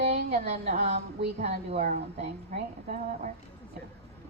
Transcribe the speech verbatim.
thing, and then um, we kind of do our own thing, right? Is that how that works? Yeah.